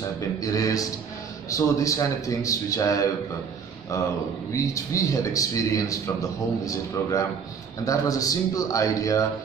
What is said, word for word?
have been erased. So these kind of things which I have, uh, which we have experienced from the home visit program, and that was a simple idea